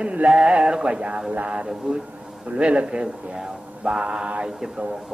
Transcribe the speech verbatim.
Lẽ nó quả già là để vui. Tôi lấy là kêu kẹo bài cho tôi.